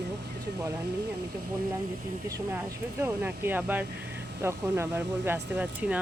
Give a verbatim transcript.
কিছু বলার নেই। আমি তো বললাম যে তিনটের সময় আসবে তো, নাকি আবার তখন আবার বলবে আসতে পারছি না।